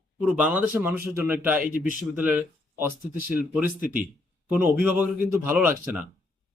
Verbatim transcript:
পুরো বাংলাদেশের মানুষের জন্য একটা এই যে বিশ্ববিদ্যালয়ের অস্থিতিশীল পরিস্থিতি, কোনো অভিভাবকের কিন্তু ভালো লাগছে না।